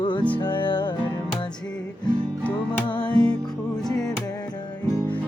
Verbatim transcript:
ছায়ার মাঝে তোমায় খুঁজে বেড়াই।